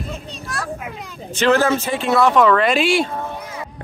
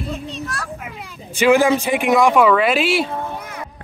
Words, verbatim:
Taking off already. Two of them taking off already?